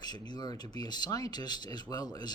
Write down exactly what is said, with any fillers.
You are to be a scientist as well as